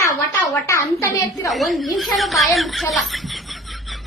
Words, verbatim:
ವಟ ವಟ ಅಂತಾನೆ ಇರ್ತೀರ, ಒಂದ್ ನಿಮಿಷನೂ ಬಾಯ ಮುಚ್ಚಲ್ಲ.